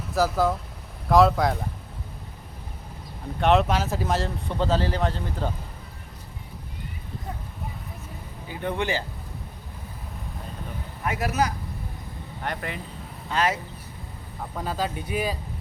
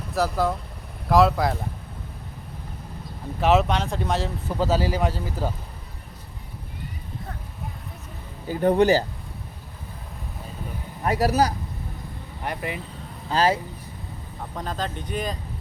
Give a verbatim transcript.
जातो कावळ पाहायला. आणि कावळ पाहण्यासाठी माझ्या सोबत आलेले माझे मित्र एक ढबुल्या. हॅलो हाय कर ना. Hi friend. हाय. आपण आता डीजे